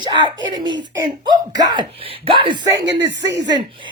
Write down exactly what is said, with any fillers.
our enemies. And oh God, God is saying in this season,